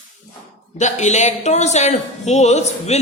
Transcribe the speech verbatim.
The electrons and holes will